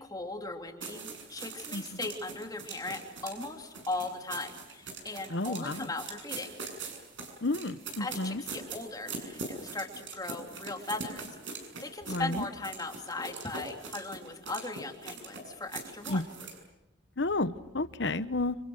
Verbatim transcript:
cold or windy, chicks may stay under their parent almost all the time and oh, only wow. come out for feeding. Mm, As mm-hmm. chicks get older and start to grow real feathers, they can spend right. more time outside by cuddling with other young penguins for extra warmth. Oh, okay. Well,